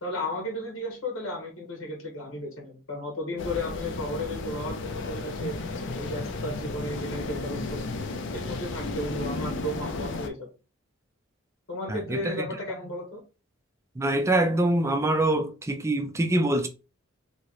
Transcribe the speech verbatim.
তাহলে আমাকে যদি জিজ্ঞেস করো তাহলে আমি কিন্তু সেক্ষেত্রে গ্রামই বেছে নেব। কারণ অতদিন ধরে আমি ওই শহরে ওই কোলাহলপূর্ণ পরিবেশে এই ব্যস্ততার জীবনে যেখানে খেলতে হতো, এর মধ্যে থাকতে হতো আমার একদম আলাদা হয়ে যেত। তোমার হ্যাঁ, ক্ষেত্রে এটা এটা ব্যাপারটা কেমন বলো তো? না, এটা একদম আমারও ঠিকই ঠিকই বলছো।